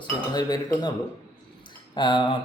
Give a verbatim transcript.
സൂക്കുന്നതിൽ പേരിട്ടെന്നേ ഉള്ളൂ.